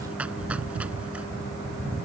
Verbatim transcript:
(no speech)